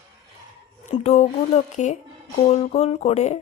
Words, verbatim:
ডোগুলোকে গোল গোল করে